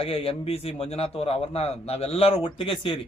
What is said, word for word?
ಹಾಗೆ M B C Manjunath ಅವರು ಅವ್ರನ್ನ ನಾವೆಲ್ಲರೂ ಒಟ್ಟಿಗೆ ಸೇರಿ